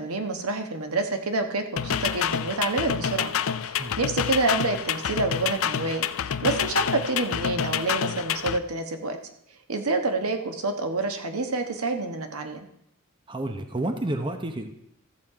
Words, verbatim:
تمرين مسرحي في المدرسة كده وكانت مبسوطة جدًا واتعلمت بسرعة. نفسي كده أبدأ التمثيل أو الغنى كهواية، بس مش عارفة أبتدي منين أو ألاقي مثلًا مصادر تناسب وقتي. إزاي أقدر ألاقي كورسات أو ورش حديثة تساعدني إن أنا أتعلم؟ هاقول لِك، هو أنتِ دلوقتي